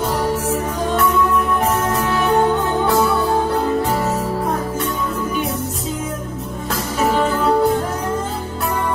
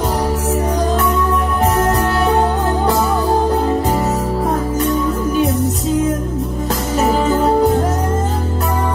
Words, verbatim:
(no speech)